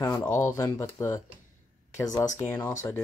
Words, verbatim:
found all of them but the Keselowski, and also I did